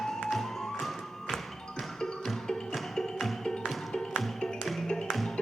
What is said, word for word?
(no speech)